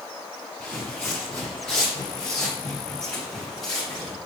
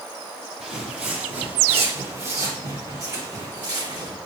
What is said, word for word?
(no speech)